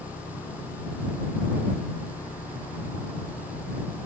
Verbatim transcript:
(no speech)